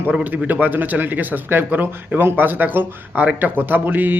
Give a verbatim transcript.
পরবর্তী ভিডিও পাওয়ার জন্য চ্যানেলটিকে সাবস্ক্রাইব করো এবং পাশে থাকো। আর একটা কথা বলি,